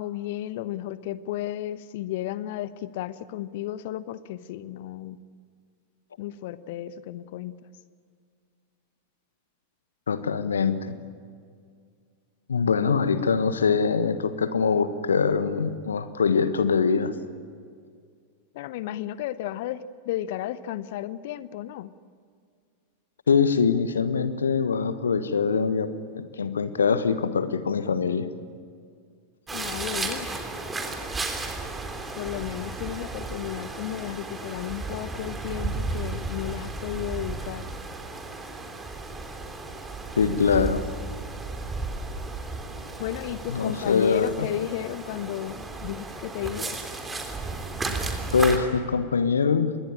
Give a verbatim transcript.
bien, lo mejor que puedes y llegan a desquitarse contigo solo porque sí, no. Muy fuerte eso que me cuentas. Totalmente. Bueno, ahorita no sé, me toca como buscar unos proyectos de vida. Pero me imagino que te vas a des- dedicar a descansar un tiempo, ¿no? Sí, sí, inicialmente voy a aprovechar el el tiempo en casa y compartir con mi familia. Ah, bueno, por lo menos tienes la oportunidad como de recuperar un poco el tiempo que no les has podido dedicar. Sí, claro. Bueno, ¿y tus compañeros qué Entonces, dijeron cuando dijiste que te ibas? pues mis compañeros